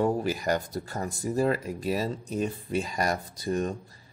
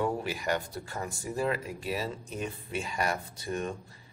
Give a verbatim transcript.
So we have to consider again if we have to